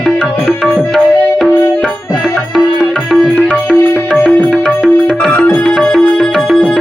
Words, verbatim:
(no speech)